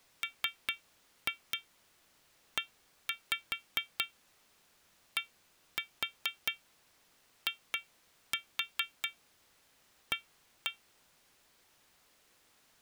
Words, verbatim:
(no speech)